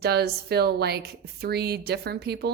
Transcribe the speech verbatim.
does feel like three different people